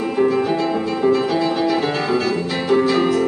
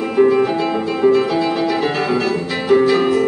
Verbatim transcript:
(no speech)